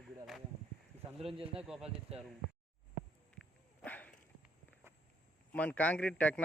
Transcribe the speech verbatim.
అలాగే ఈ సందులోంచి వెళ్తే గోపాల్ తెచ్చారు మన కాంక్రీట్ టెక్నాలజీ